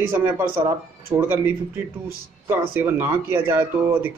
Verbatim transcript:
समय पर शराब छोड़कर ली फिफ्टी टू का सेवन ना किया जाए तो